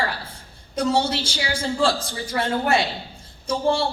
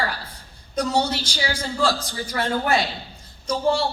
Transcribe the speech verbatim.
of. The moldy chairs and books were thrown away. The wall